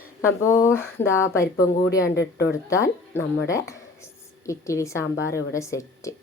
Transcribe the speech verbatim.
അപ്പോൾ ഇതാ പരിപ്പും കൂടി ഇട്ട് കൊടുത്താൽ നമ്മുടെ ഇഡ്ഡലി സാമ്പാർ ഇവിടെ സെറ്റ്.